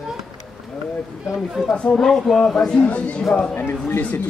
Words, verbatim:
Euh, putain, mais fais pas semblant, toi. Vas-y, si tu vas. Mais vous le laissez tout.